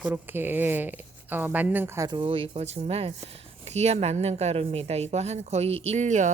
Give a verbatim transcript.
그렇게 어, 만능 가루 이거 정말 귀한 만능 가루입니다. 이거 한 거의 일 년